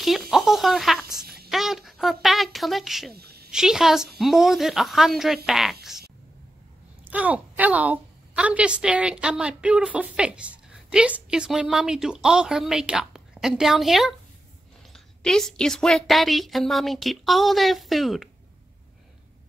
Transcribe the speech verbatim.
keep all her hats and her bag collection. She has more than a hundred bags. Oh, hello. I'm just staring at my beautiful face. This is when Mommy do all her makeup. And down here, this is where Daddy and Mommy keep all their food.